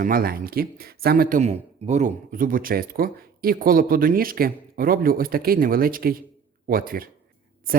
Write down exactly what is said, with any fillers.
маленькі. Саме тому беру зубочистку і коло плодоніжки роблю ось такий невеличкий отвір. Це